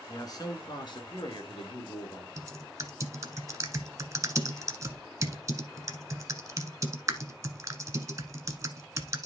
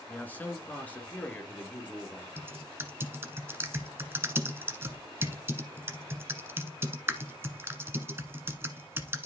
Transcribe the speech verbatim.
They are so far superior to the Google one.